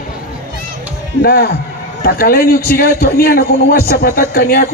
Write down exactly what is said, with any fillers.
na takaleni uksigato ni ana kunu wasa patakani yako